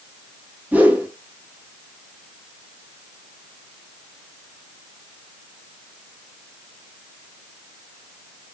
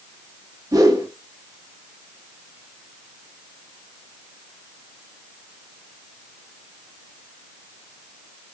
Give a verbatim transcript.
(no speech)